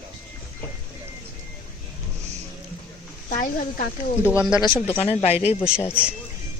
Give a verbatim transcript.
দোকানদাররা সব দোকানের বাইরেই বসে আছে।